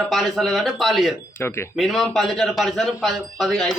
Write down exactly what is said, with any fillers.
పాలిస్తలేదంటే పాలియదు. Okay, minimum పది litre పాలిస్తాను, పది పది ఐదు